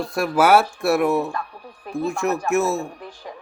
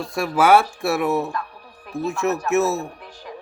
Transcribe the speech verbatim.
से बात करो, पूछो क्यों